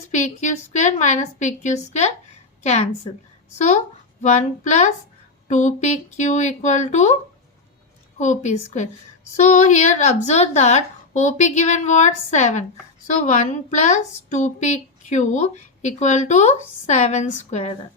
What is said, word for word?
P Q square minus P Q square cancel. So one plus two P Q equal to O P square. So here observe that O P given what? seven. So one plus two P Q equal to seven square.